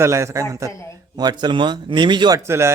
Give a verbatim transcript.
काय म्हणतात वाटचाल, मग नेहमीची वाटचाल आहे.